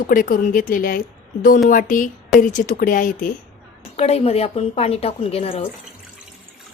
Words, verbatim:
तुकडे करून घेतलेले आहेत. दोन वाटी कैरीचे तुकडे आहेत. ते कढईमध्ये आपण पाणी टाकून घेणार आहोत.